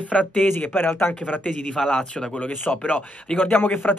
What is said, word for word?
Frattesi, che poi in realtà anche Frattesi ti fa Lazio da quello che so, però ricordiamo che Frattesi